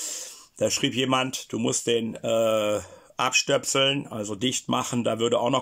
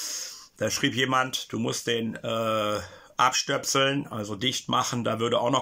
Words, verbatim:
Da schrieb jemand, du musst den äh, abstöpseln, also dicht machen, da würde auch noch